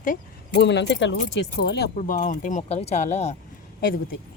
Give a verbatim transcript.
భూమిని అంతా ఇట్లా లూజ్ చేసుకోవాలి, అప్పుడు బాగుంటాయి మొక్కలు, చాలా ఎదుగుతాయి.